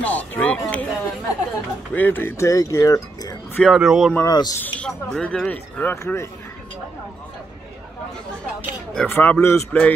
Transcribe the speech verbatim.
Really take er Fjäderholmarnas bryggeri, rökeri. A fabulous place.